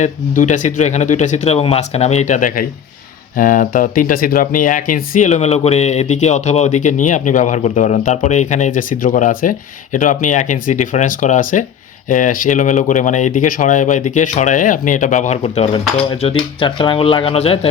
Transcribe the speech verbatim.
দুইটা ছিদ্র, এখানে দুইটা ছিদ্র এবং মাঝখানে আমি এটা দেখাই। তো তিনটা ছিদ্র আপনি এক ইঞ্চি এলোমেলো করে এদিকে অথবা ওদিকে নিয়ে আপনি ব্যবহার করতে পারবেন। তারপরে এখানে যে ছিদ্র করা আছে এটাও আপনি এক ইঞ্চি ডিফারেন্স করা আছে, এলোমেলো করে মানে এদিকে সরায় বা এদিকে সরায়ে আপনি এটা ব্যবহার করতে পারবেন। তো যদি চারটা আঙুল লাগানো যায়